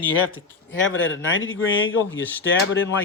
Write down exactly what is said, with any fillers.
You have to have it at a ninety degree angle. You stab it in like